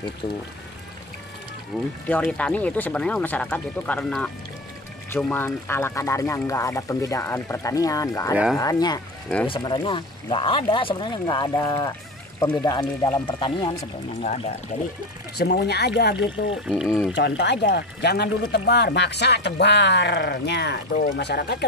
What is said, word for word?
itu. Hmm. Teori tani itu sebenarnya masyarakat itu karena cuman ala kadarnya, nggak ada pembinaan pertanian, nggak ada ya. bahannya. Ya. Jadi sebenarnya nggak ada, sebenarnya nggak ada pembinaan di dalam pertanian, sebenarnya nggak ada. Jadi semaunya aja gitu. Mm -mm. Contoh aja, jangan dulu tebar, maksa tebarnya tuh masyarakat.